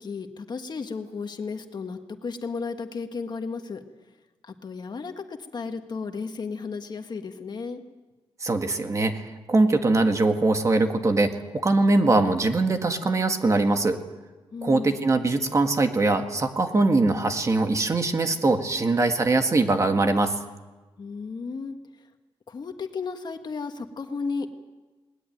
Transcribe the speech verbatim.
き正しい情報を示すと納得してもらえた経験があります。あと柔らかく伝えると冷静に話しやすいですね。そうですよね。根拠となる情報を添えることで、他のメンバーも自分で確かめやすくなります。公うん。的な美術館サイトや作家本人の発信を一緒に示すと信頼されやすい場が生まれます。うーん。公的なサイトや作家本に